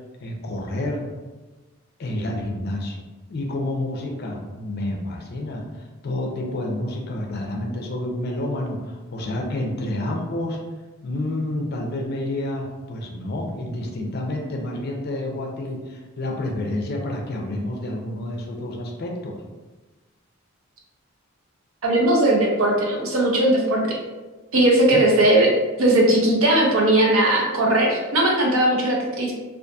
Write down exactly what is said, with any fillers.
eh, correr en el gimnasio. Y como música me fascina todo tipo de música, verdaderamente soy un melómano, o sea que entre ambos, mm, tal vez me iría, pues no, indistintamente, más bien te dejo a ti la preferencia para que hablemos de alguno de esos dos aspectos. Hablemos del deporte, me gusta mucho el deporte. Fíjese que desde, desde chiquita me ponían a correr. No me encantaba mucho el atletismo,